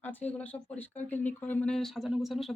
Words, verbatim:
আছে এগুলা সব পরিষ্কার ক্লিনিক করে মানে সাজানো গোছানো সব